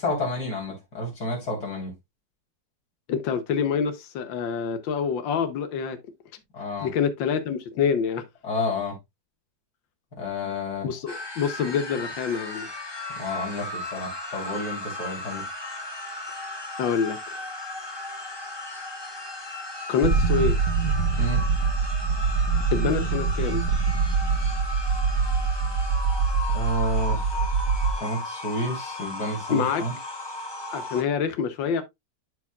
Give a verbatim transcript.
تسعة وتمانين عامة ألف وتسعمية وتسعة وتمانين. انت قلت لي ماينس آه تو او اه بل... يعني دي اه كانت ثلاثة مش اتنين يعني. اه اه اه بص بص بجد الرخامة يعني. اه عملاق بصراحة. طب قول لي انت سؤال حلو. اقول لك قناة السويس مم. اتبنت سنة كام؟ آه قناة السويس اتبنت سنة معاك كام؟ عشان هي رخمة شوية